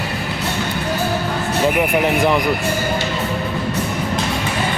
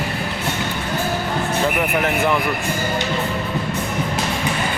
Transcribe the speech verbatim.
Le bœuf à la mise en jeu.